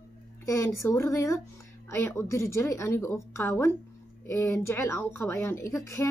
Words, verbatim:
een sawiradeeda ayaa u diri jiray aniga oo qaawan een jecel aan u qabo ayaan iga keen